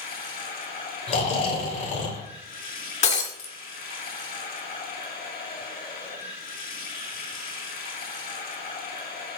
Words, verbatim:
(no speech)